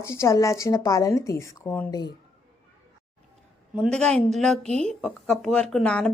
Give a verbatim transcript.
చల్లార్చిన పాలని తీసుకోండి. ముందుగా ఇందులోకి ఒక కప్పు వరకు నాన